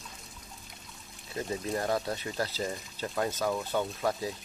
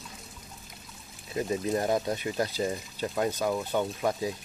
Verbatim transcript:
Cât de bine arată și uitați ce, ce fain s-au, s-au umflat ei.